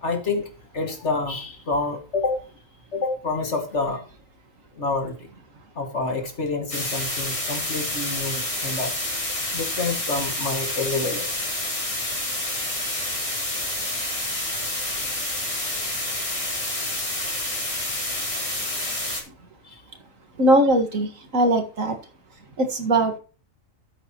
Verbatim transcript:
I think it's the pro- promise of the novelty of uh, experiencing something completely new and uh, different from my everyday life. Novelty, I like that. It's about